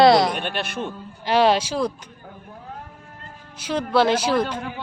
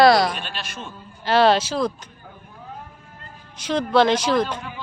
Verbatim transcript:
এটাকে সুদ, সুদ সুদ বলে, সুদ।